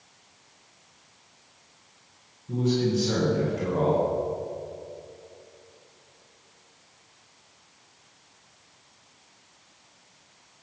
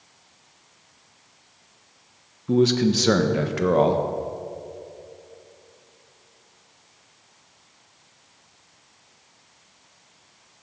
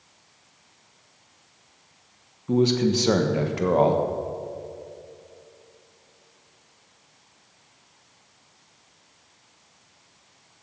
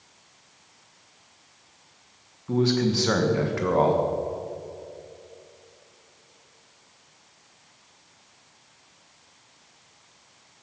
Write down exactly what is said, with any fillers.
Who was concerned, after all?